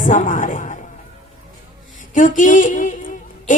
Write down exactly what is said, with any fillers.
amare, क्योंकि